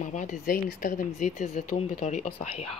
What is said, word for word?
مع بعض ازاي نستخدم زيت الزيتون بطريقة صحيحة.